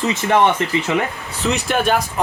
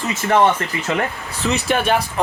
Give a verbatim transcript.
switch দেওয়া আছে পিছনে, সুইচটা জাস্ট